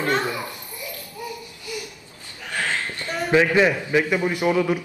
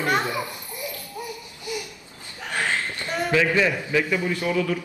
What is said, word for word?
Bekle, bekle bu iş orada dur.